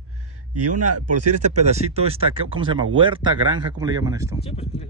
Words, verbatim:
Y una, por decir este pedacito, esta, ¿cómo se llama? Huerta, granja, ¿cómo le llaman esto? Sí, pues